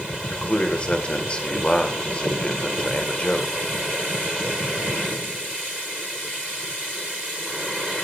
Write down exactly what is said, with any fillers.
included a sentence, "You laughed as if it meant I had a joke."